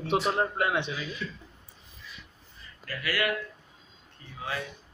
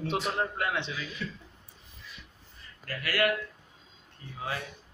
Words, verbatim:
তোতলার plan আছে নাকি? দেখা যাক কি হয়।